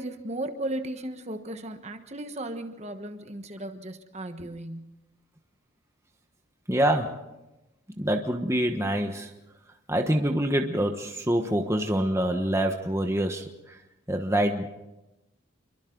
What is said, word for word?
if more politicians focus on actually solving problems instead of just arguing. Yeah, that would be nice. I think people get uh, so focused on uh, left warriors, right